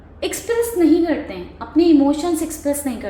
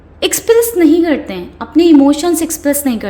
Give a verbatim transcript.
Express नहीं करते हैं, अपने इमोशंस एक्सप्रेस नहीं करते।